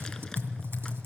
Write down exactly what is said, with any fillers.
(no speech)